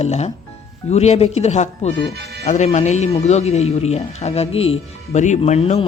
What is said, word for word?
ಅಲ್ಲ, ಯೂರಿಯಾ ಬೇಕಿದ್ರೆ ಹಾಕ್ಬೋದು, ಆದರೆ ಮನೆಯಲ್ಲಿ ಮುಗಿದೋಗಿದೆ ಯೂರಿಯಾ. ಹಾಗಾಗಿ ಬರೀ ಮಣ್ಣು